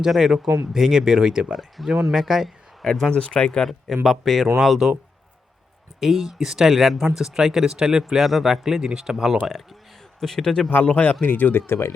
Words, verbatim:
যারা এরকম ভেঙে বের হইতে পারে, যেমন মেকাই অ্যাডভান্স স্ট্রাইকার, এমবাপ্পে, রোনালদো, এই স্টাইলের অ্যাডভান্স স্ট্রাইকার স্টাইলের প্লেয়াররা রাখলে জিনিসটা ভালো হয় আর কি। তো সেটা যে ভালো হয় আপনি নিজেও দেখতে পাইলেন।